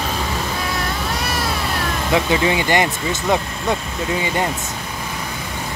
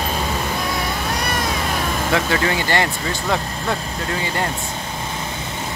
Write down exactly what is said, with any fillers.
Look, they're doing a dance. Bruce, look, look, they're doing a dance.